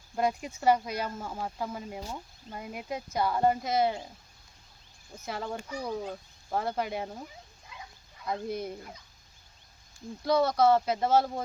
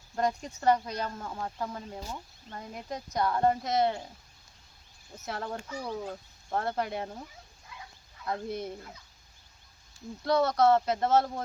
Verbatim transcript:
బ్రతికించుకురాకపోయాము మా అత్తమ్మని మేము. నేనైతే చాలా అంటే చాలా వరకు బాధపడాను. అది ఇంట్లో ఒక పెద్దవాళ్ళు